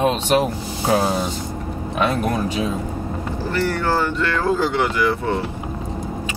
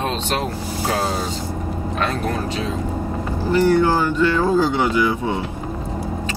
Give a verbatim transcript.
I hope so, cause I ain't going to jail. What you ain't going to jail? What you gonna go to jail for?